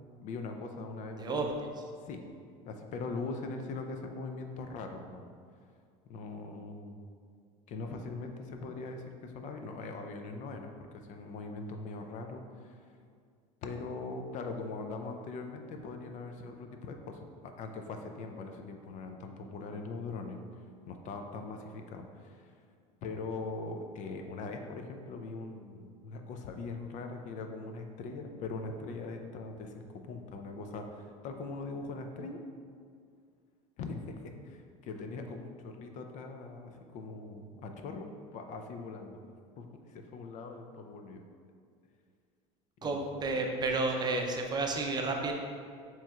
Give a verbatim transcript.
Vi una cosa una vez. ¿De ovnis? Sí, así, pero luz en el cielo que hacen movimientos raros. No, no, que no fácilmente se podría decir que son aviones. No, aviones no eran, porque hacen movimientos medio raros. Pero, claro, como hablamos anteriormente, podrían haber sido otro tipo de cosas. Aunque fue hace tiempo, en ese tiempo no eran tan populares los drones, no estaban tan masificados. Pero eh, una vez, por ejemplo, vi un, una cosa bien rara que era como una estrella, pero una estrella de estas de cinco puntas, una cosa tal como uno dibuja una estrella, que tenía como un chorrito atrás, así como a chorro, así volando. Y se fue a un lado y después volvió. Con, eh, pero eh, se fue así rápido.